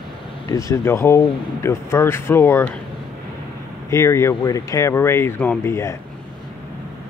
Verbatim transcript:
This is the whole, the first floor area where the cabaret is going to be at.